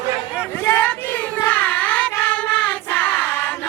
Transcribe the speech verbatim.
Jatim na kalmacan